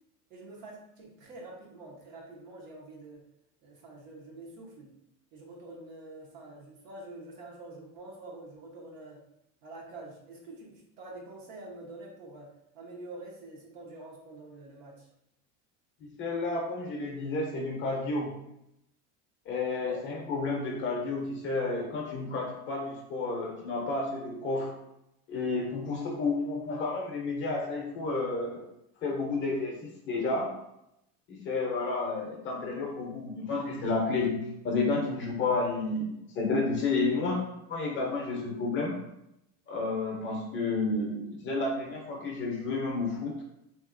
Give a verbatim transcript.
Et je me fatigue très rapidement, très rapidement, j'ai envie de... Enfin, je, je m'essouffle et je retourne... euh, Enfin, je- soit je, je fais un changement, soit je retourne euh, à la cage. Est-ce que tu, tu as des conseils à me donner pour euh, améliorer ce- cette endurance pendant le, le match? Si celle-là, comme je le disais, c'est du cardio. Et c'est un problème de cardio, tu sais, euh, quand tu ne pratiques pas du sport, euh, tu n'as pas assez de coffre. Et pour, pour, ce- pour, pour- pour quand même remédier à ça, il faut euh, faire beaucoup d'exercices déjà. Tu sais, voilà, euh, t'entraîner beaucoup. Je pense que c'est la clé. Parce que quand tu ne joues pas, il- c'est très difficile. Et moi, moi également, j'ai ce problème. Euh, parce que c'est la dernière fois que j'ai joué même au foot.